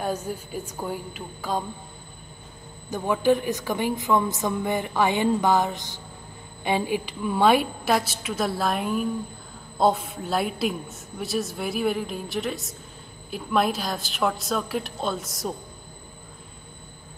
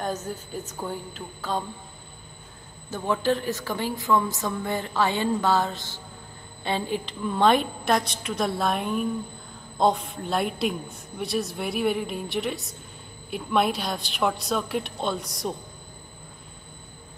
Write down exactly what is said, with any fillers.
as if it's going to come. The water is coming from somewhere, iron bars, and it might touch to the line of lightings, which is very very dangerous. It might have short circuit also.